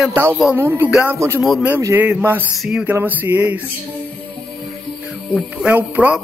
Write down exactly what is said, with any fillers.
Aumentar o volume que o grave continua do mesmo jeito, macio, aquela maciez. O, é o próprio